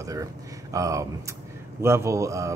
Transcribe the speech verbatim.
other um, level of